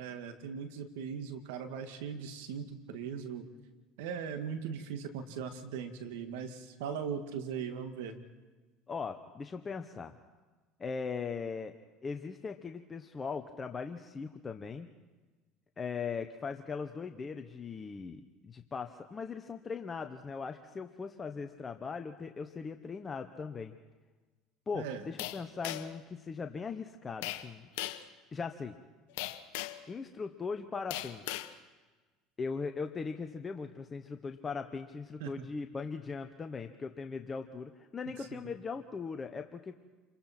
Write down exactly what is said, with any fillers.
É, tem muitos E P Is, o cara vai cheio de cinto, preso. É muito difícil acontecer um acidente ali, mas fala outros aí, vamos ver. Ó, deixa eu pensar. É, existe aquele pessoal que trabalha em circo também, é, que faz aquelas doideiras de, de passar. Mas eles são treinados, né? Eu acho que se eu fosse fazer esse trabalho, eu, te- eu seria treinado também. Pô, deixa eu É, pensar em um que seja bem arriscado, assim. Já sei. Instrutor de parapente. Eu, eu teria que receber muito para ser instrutor de parapente e instrutor de bungee jump também, porque eu tenho medo de altura. Não é nem que eu tenho medo de sim. altura, é porque